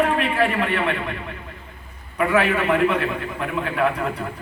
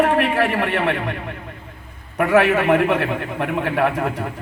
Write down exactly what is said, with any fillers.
ഈ കാര്യം അറിയാമല്ലോ. പിണറായിയുടെ മരുമകൻ മരുമകന്റെ ആധിപത്യം